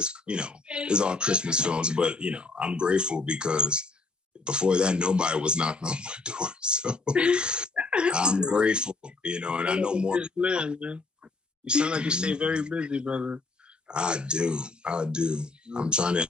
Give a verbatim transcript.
you know, it's all Christmas films, but, you know, I'm grateful because before that, nobody was knocking on my door. So I'm grateful, you know, and I know more. Man, man. You sound like you stay very busy, brother. I do. I do. I'm trying to